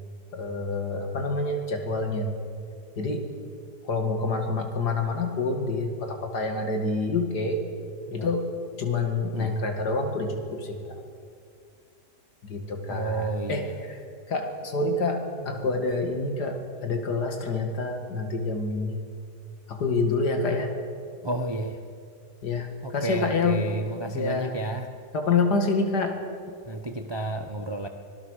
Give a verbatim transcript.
eee, apa namanya, jadwalnya. Jadi kalau mau kemana kemana-mana pun di kota-kota yang ada di U K itu cuman naik kereta doang tuh udah cukup sih Kak. Gitu Kak. Oh, iya. Eh Kak, sorry Kak, aku ada ini Kak, ada kelas ternyata nanti jam ini. Aku izin dulu ya Kak ya. Oh iya. Ya, makasih Kak ya. Oke, makasih ya. Banyak ya. Kapan-kapan sini Kak. Nanti kita ngobrol lagi.